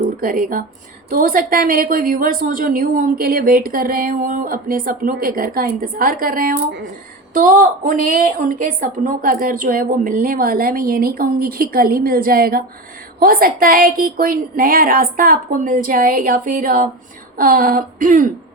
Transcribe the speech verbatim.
दूर करेगा। तो हो सकता है मेरे कोई व्यूवर्स हों जो न्यू होम के लिए वेट कर रहे हों, अपने सपनों के घर का इंतज़ार कर रहे हों, तो उन्हें उनके सपनों का घर जो है वो मिलने वाला है। मैं ये नहीं कहूँगी कि कल ही मिल जाएगा, हो सकता है कि कोई नया रास्ता आपको मिल जाए, या फिर आ, आ,